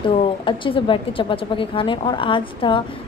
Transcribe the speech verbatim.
तो अच्छे से बैठ के चपा चपा के खाने। और आज था